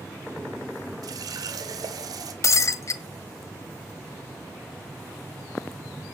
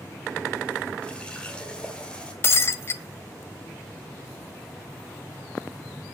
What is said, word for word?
(no speech)